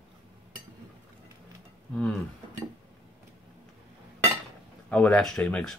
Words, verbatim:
Mmm. Oh, well, that's T-Migs.